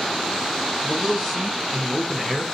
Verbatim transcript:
The little seat in the open air